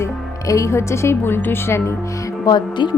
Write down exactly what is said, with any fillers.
এই হচ্ছে সেই বুলটুস রানী বদ্রির